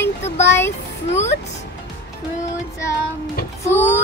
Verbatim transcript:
To buy fruits, fruits, um, food.